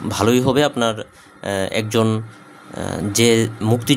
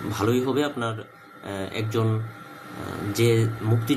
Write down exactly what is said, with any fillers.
ভালোই হবে। আপনার একজন যে মুক্তি